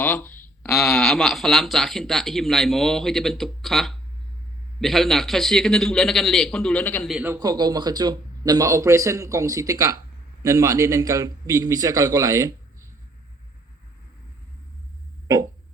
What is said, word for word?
ama falam cha khinta him lai mo hoi te bentuk kha behal na khashi kan du le na kan le kon du le na kan le lo kho ko ma kha chu nan ma operation kong si te ka nan ma ni nan kal big mi sa kal ko lai